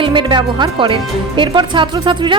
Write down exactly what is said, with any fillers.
Helmet ব্যবহার করেন। এরপর ছাত্রছাত্রীরা